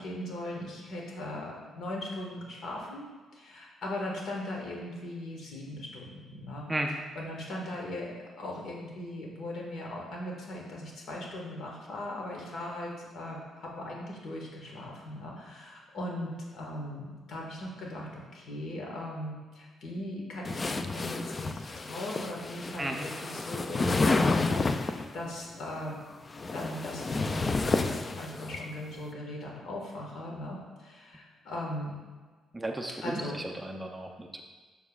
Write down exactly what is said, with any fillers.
stehen sollen, ich hätte neun Stunden geschlafen, aber dann stand da irgendwie sieben Stunden, ne? Mhm. Und dann stand da ir auch irgendwie wurde mir au angezeigt, dass ich zwei Stunden wach war, aber ich war halt äh, habe eigentlich durchgeschlafen, ne? Und, ähm, da habe ich noch gedacht: „Okay, ähm, wie kann ich mich jetzt raus oder wie kann ich Mhm. jetzt so umgehen, dass, äh, dann dass ich jetzt also schon ge so gerädert aufwache“, ne? Ähm, Ja, das beruhigt also dich ja dann auch mit.